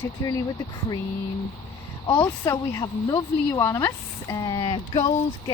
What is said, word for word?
particularly with the cream. Also we have lovely euonymus, uh, gold